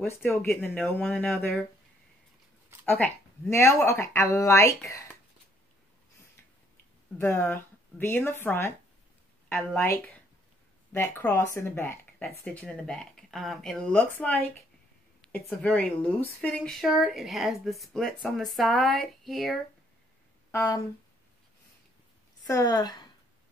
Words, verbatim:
We're still getting to know one another. Okay. Now, okay. I like the V in the front. I like that cross in the back. That stitching in the back. Um, it looks like it's a very loose fitting shirt. It has the splits on the side here. Um, it's a